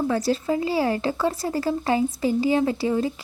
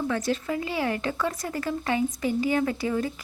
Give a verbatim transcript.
budget friendly ആയിട്ട് കുറച്ചധികം time spend ചെയ്യാൻ പറ്റിയ ഒരു